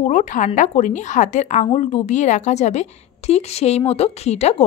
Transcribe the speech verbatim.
পুরো ঠান্ডা করিনি, হাতের আঙুল ডুবিয়ে রাখা যাবে ঠিক সেই মতো ঘিটা